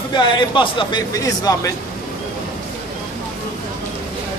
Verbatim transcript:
imposta fi Islam